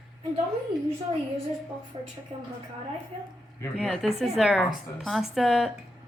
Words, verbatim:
And don't we usually use this bowl for chicken piccata, I feel? Yeah, yeah this is our pasta